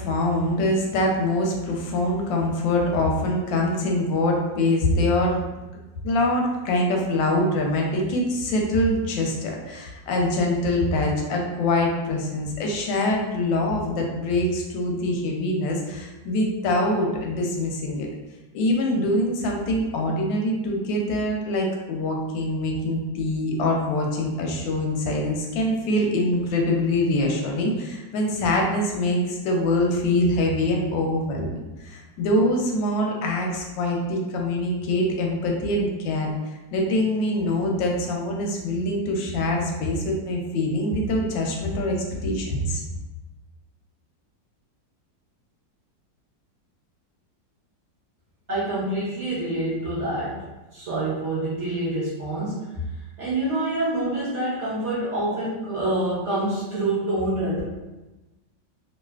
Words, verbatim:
found is that most profound comfort often comes in what ways they are not kind of loud, dramatic. It's subtle gesture, a gentle touch, a quiet presence, a shared love that breaks through the heaviness without dismissing it. Even doing something ordinary together, like walking, making tea, or watching a show in silence, can feel incredibly reassuring when sadness makes the world feel heavy and overwhelming. Those small acts quietly communicate empathy and care, letting me know that someone is willing to share space with my feeling without judgment or expectations. I completely relate to that. Sorry for the delay response. And you know, I have noticed that comfort often uh, comes through tone rather